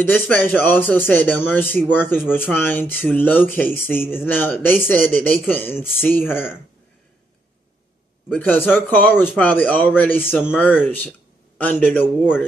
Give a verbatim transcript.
The dispatcher also said the emergency workers were trying to locate Stevens. Now, they said that they couldn't see her because her car was probably already submerged under the water.